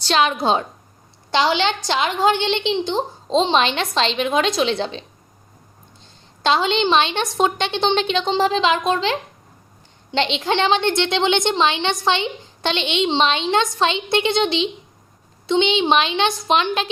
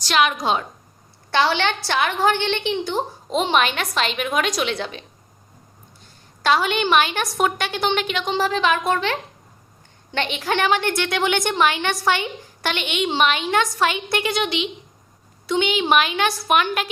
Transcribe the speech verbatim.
চার ঘর, তাহলে আর চার ঘর গেলে কিন্তু ও মাইনাস ফাইভের ঘরে চলে যাবে। তাহলে এই মাইনাস ফোরটাকে তোমরা কীরকমভাবে বার করবে না, এখানে আমাদের যেতে বলেছে মাইনাস ফাইভ, তাহলে এই মাইনাস ফাইভ থেকে যদি তুমি এই মাইনাস ওয়ানটাকে